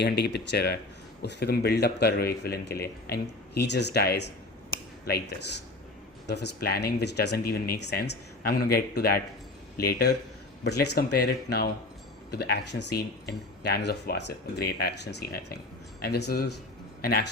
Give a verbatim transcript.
घंटे की पिक्चर है, उस पर तुम बिल्डअप कर रहे हो एक विलन के लिए, and he just dies like this of his planning, which doesn't even make sense. I'm going to get to that later, but let's compare it now to the action scene in Gangs of Wassef. A great action scene, I think, and this is an action